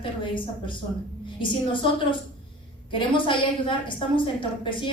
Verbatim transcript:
de esa persona. Y si nosotros queremos ahí ayudar, estamos entorpeciendo